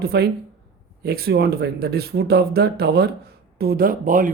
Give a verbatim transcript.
to find? X you want to find. That is foot of the tower to the ball.